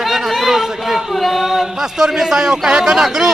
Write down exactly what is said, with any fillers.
Carregando a cruz aqui. Pastor Misael carregando a cruz.